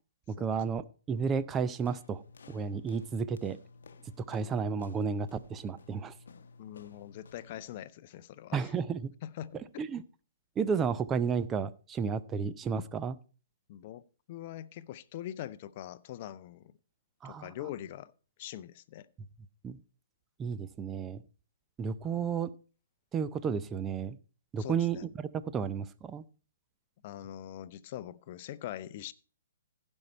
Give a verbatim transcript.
僕はあの、いずれ返しますと親に言い続けて、ずっと返さないままごねんが経ってしまっています。うん、もう絶対返せないやつですね、それは。ゆうとさんは他に何か趣味あったりしますか？僕は結構一人旅とか登山とかああ料理が趣味ですね。ー、うんいいですね。旅行っていうことですよね。どこにそうですね。行かれたことがありますか？あの、実は僕、世界一